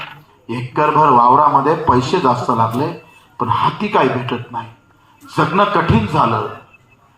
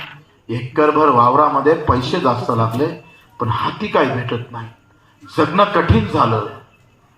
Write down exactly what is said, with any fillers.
एकरभर वावरामध्ये पैसे जास्त लागले पण हाती काही भेटत नाही, जगणं कठीण झालं.